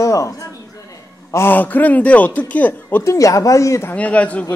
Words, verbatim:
아, 그런데 어떻게 어떤 야바이에 당해가지고